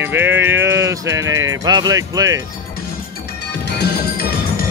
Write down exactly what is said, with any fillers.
Various in a public place.